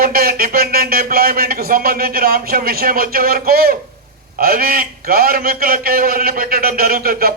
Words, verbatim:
Dependent employment కు సంబంధించిన అంశం విషయం వచ్చే వరకు అది కార్మికులకే వదిలిపెట్టడం జరుగుతుంది.